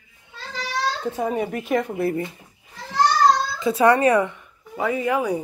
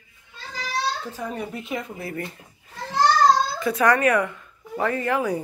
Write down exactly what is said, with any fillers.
Hello? Katanya, be careful, baby. Hello? Katanya, why are you yelling?